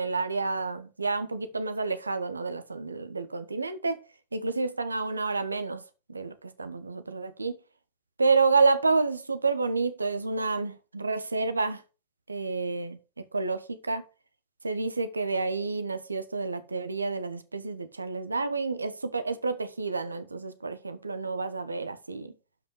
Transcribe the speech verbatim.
el área ya un poquito más alejado, ¿no? de la zona del, del continente, inclusive están a una hora menos de lo que estamos nosotros de aquí. Pero Galápagos es súper bonito, es una reserva eh, ecológica. Se dice que de ahí nació esto de la teoría de las especies de Charles Darwin. Es súper, es protegida, ¿no? Entonces, por ejemplo, no vas a ver así